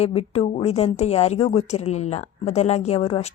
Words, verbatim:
ಬಿಟ್ಟು ಉಳಿದಂತೆ ಯಾರಿಗೂ ಗೊತ್ತಿರಲಿಲ್ಲ. ಬದಲಾಗಿ ಅವರು ಅಷ್ಟು